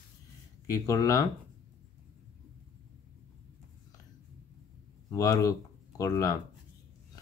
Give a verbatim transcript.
কি করলাম বর্গ করলাম